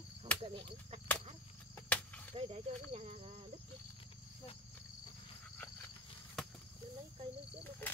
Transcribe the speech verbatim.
Không cái mẹ cắt cả. Cây để cho cái nhà đứt kia. Nó lấy cây lấy chết nó cũng